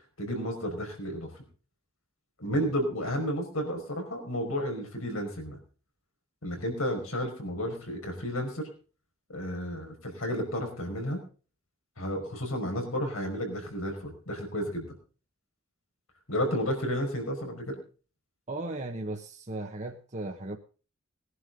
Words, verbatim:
تجيب مصدر دخل اضافي. من ضمن واهم مصدر بقى الصراحه موضوع الفريلانسنج ده، انك انت تشتغل في موضوع الفري كفريلانسر آه، في الحاجه اللي بتعرف تعملها، ه- خصوصا مع ناس بره، هيعمل لك دخل زي الفل، دخل كويس جدا. جربت موضوع الفريلانسنج ده اصلا قبل كده؟ اه يعني بس حاجات حاجات